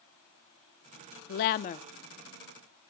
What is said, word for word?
Glamour